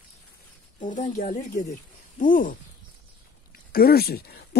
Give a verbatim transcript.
Oradan gelir gelir. Bu görürsünüz.